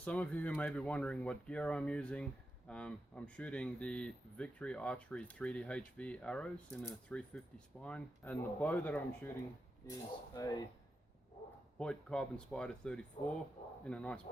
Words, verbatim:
Some of you may be wondering what gear I'm using. Um, I'm shooting the Victory Archery three D H V arrows in a three fifty spine, and the bow that I'm shooting is a Hoyt Carbon Spider thirty-four in a nice